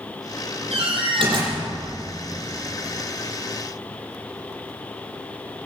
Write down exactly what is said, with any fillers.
(no speech)